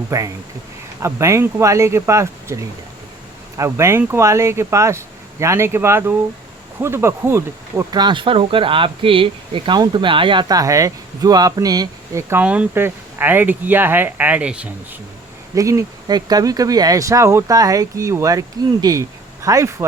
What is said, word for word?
Bank. अब bank वाले के पास चली जाती। अब बैंक वाले के पास जाने के बाद वो खुद ब खुद वो ट्रांसफ़र होकर आपके अकाउंट में आ जाता है, जो आपने अकाउंट ऐड किया है ऐड एसेंस में। लेकिन कभी कभी ऐसा होता है कि वर्किंग डे फाइव